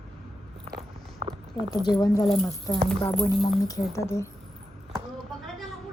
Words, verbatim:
आता जेवण झालं मस्त आणि बाबू आणि मम्मी खेळतात आहे.